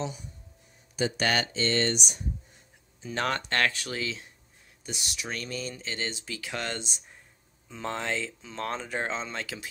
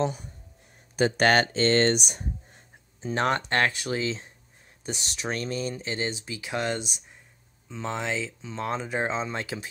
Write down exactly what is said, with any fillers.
that that is not actually the streaming. It is because my monitor on my computer